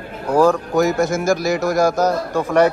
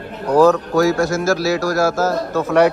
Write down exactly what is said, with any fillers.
और कोई passenger late हो जाता है तो फ्लाइट